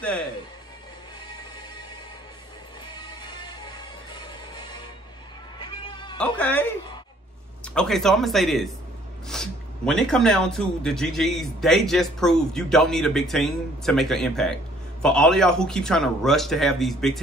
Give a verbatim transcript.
that. Okay. Okay, so I'm gonna say this. When it come down to the G Gs, they just proved you don't need a big team to make an impact. For all of y'all who keep trying to rush to have these big teams,